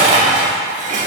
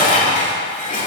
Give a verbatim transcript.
(no speech)